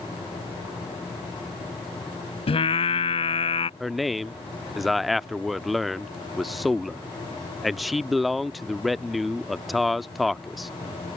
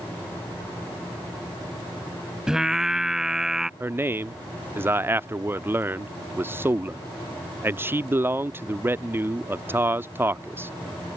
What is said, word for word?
Her name, as I afterward learned, was Sola, and she belonged to the retinue of Tars Tarkas.